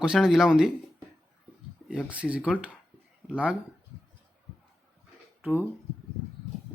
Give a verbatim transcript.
question అనేది ఇలా ఉంది, X is equal to log two